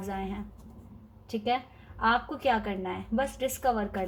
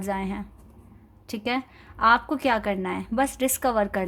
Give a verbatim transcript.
आए हैं, ठीक है। आपको क्या करना है, बस डिस्कवर करना